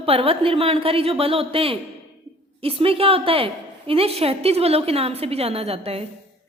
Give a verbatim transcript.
पर्वत निर्माणकारी जो बल होते हैं इसमें क्या होता है, इन्हें क्षैतिज बलों के नाम से भी जाना जाता है।